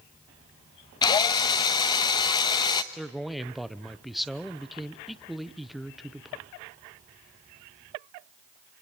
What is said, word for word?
Sir Gawain thought it might be so, and became equally eager to depart.